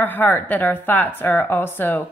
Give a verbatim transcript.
our heart, that our thoughts are also